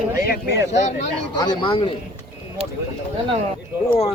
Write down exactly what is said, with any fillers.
માંગણી